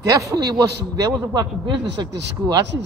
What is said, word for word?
definitely was some, there was a bunch of business at this school. I see